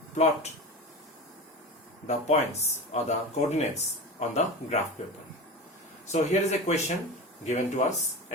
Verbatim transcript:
plot the points or the coordinates on the graph paper. So here is a question given to us.